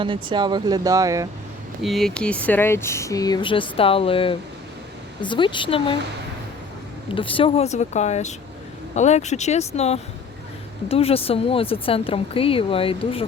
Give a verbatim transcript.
не ця виглядає. І якісь речі вже стали звичними. До всього звикаєш. Але, якщо чесно, дуже сумую за центром Києва і дуже